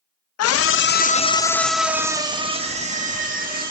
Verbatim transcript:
(no speech)